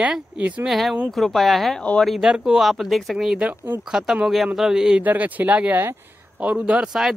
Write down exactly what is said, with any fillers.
इसमें है ऊख रोपाया है और इधर को आप देख सकते हैं, इधर ऊख खत्म हो गया, मतलब इधर का छिला गया है और उधर शायद